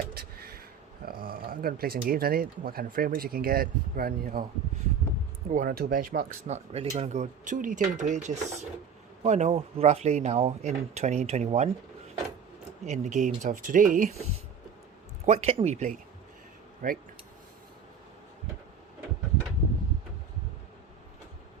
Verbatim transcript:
Uh, I'm gonna play some games on it, what kind of frame rates you can get, run, you know, one or two benchmarks. Not really gonna go too detailed into it, just well, no, roughly now in twenty twenty-one, in the games of today, what can we play, right?